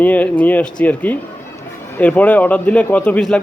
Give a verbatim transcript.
নিয়ে নিয়ে আসছি আর কি। এরপরে অর্ডার দিলে কত পিস লাগবে?